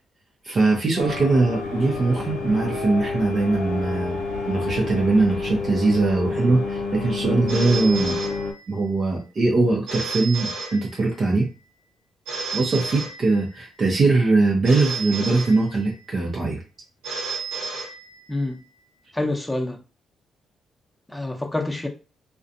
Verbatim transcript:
ففي سؤال كده جه في مخي. أنا عارف إن إحنا دايما آه، النقاشات اللي بينا نقاشات لذيذة وحلوة، لكن السؤال ده هو إيه هو أكتر فيلم أنت اتفرجت عليه أثر فيك آه، تأثير آه، بالغ لدرجة إن هو خلاك آه، تعيط؟ امم حلو السؤال ده. انا ما فكرتش فيه